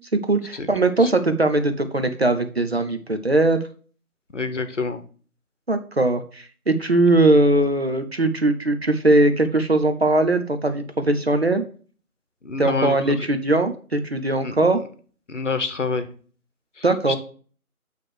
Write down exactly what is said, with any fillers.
c'est cool. C'est En même temps, ça te permet de te connecter avec des amis peut-être. exactement. D'accord. Et tu, heu, tu tu tu tu fais quelque chose en parallèle dans ta vie professionnelle? Tu es Non, encore un étudiant? Tu étudies n encore? n non, je travaille. Je D'accord.